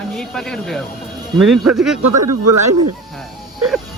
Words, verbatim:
Minute পাঁচেকে ঢুকে যাবো। Minute পাঁচেকে কোথায় ঢুকবো? লাইনে? হ্যাঁ।